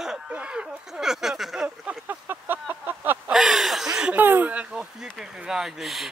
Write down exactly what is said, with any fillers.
Ik heb hem echt al vier keer geraakt, denk ik.